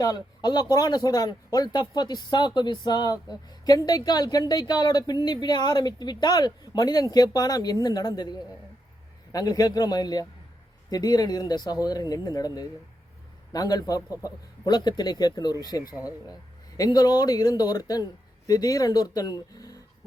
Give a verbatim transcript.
விட்டால் அல்லாஹ் குர்ஆன்ல சொல்றான் வல் தஃபத்திஸ் சாக்கு பிஸாக், கெண்டைக்கால் கெண்டைக்காலோட பின்னி பின்னி ஆரம்பித்து விட்டால் மனிதன் கேட்பானாம் என்ன நடந்தது. நாங்கள் கேட்கிறோமா இல்லையா? திடீரென இருந்த சகோதரன் என்ன நடந்தது? நாங்கள் புழக்கத்திலே கேட்கிற ஒரு விஷயம் சகோதரன், எங்களோடு இருந்த ஒருத்தன் திடீரென்று ஒருத்தன்